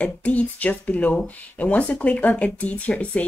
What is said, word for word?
edit just below, and once you click on edit here, it says